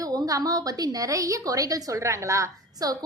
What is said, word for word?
உங்க அம்மாவை பத்தி நிறைய குறைகள் சொல்றாங்களா? சோ